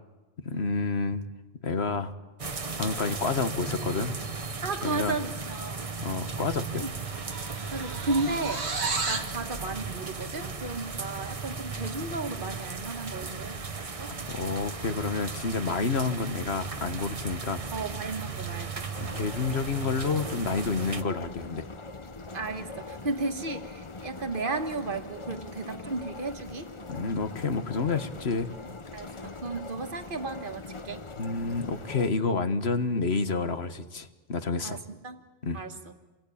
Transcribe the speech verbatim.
음, 내가 방금까지 과자 먹고 있었거든. 아, 과자. 어, 과자인데? 근데 나 과자 많이 모르거든? 그러니까 약간 좀 대중적으로 많이 알만한 걸 고르겠어? 오케이, 그러면 진짜 마이너한 건 내가 안 고르시니까 어, 마이너한 건 알지. 대중적인 걸로 좀 나이도 있는 걸로 하겠는데. 알겠어. 근데 대신 약간 네 아니요 말고 그래도 대답 좀 길게 해주기? 음, 오케이. 뭐 그 정도야 쉽지. 알겠어. 그럼 너가 생각해봐. 내가 맞힐게. 음, 오케이. 이거 완전 메이저라고 할 수 있지. 나 정했어. 아, 진짜? 응. 알았어.